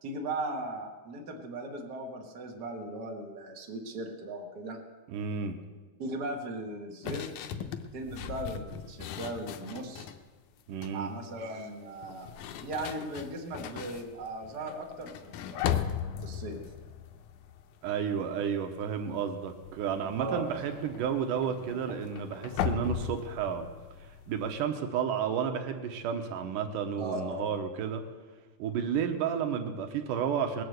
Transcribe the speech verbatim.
تيجي بقى ان انت بتبقى لابس بقى اوفر سايز بقى اللي هو السويت شيرت بقى وكده. امم تيجي بقى في الجيم تلبس بقى التيشيرت اللي في النص مع مثلا يعني جسمك بيبقى ظاهر اكتر في الصيف. ايوه ايوه فاهم قصدك. انا عامه بحب الجو دوت كده لان بحس ان انا الصبح بيبقى الشمس طالعه وانا بحب الشمس عامه والنهار وكده، وبالليل بقى لما بيبقى فيه طراوه عشان